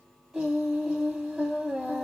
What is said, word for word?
Be